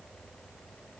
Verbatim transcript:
(no speech)